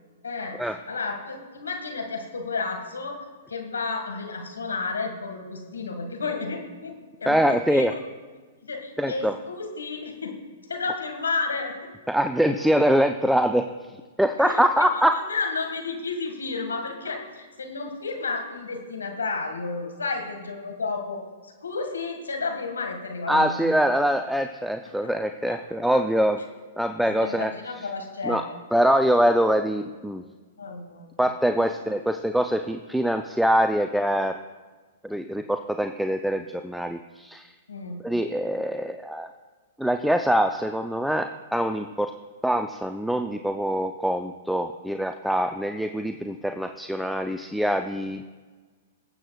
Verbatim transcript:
Eh, Eh. allora tu immaginati a sto corazzo che va a, ve- a suonare il povero postino perché poi è un Eh, sì, postino. Dice, "Ehi, certo. scusi, c'è da firmare." Agenzia delle entrate. Devo vedere a nome di chi si firma, perché se non firma il destinatario, lo sai che il giorno dopo, scusi, c'è da firmare e ti arriva la Ah sì, eh, multa. eh, eh, certo, eh, che- che- ovvio, vabbè, Eh, cose... immaginate la scena. No, però io vedo, vedi, mh, a Mamma mia. parte queste, queste cose fi- finanziarie che ri- riportate anche dai telegiornali, Mm. vedi, eh, la Chiesa secondo me ha un'importanza non di poco conto in realtà negli equilibri internazionali, sia di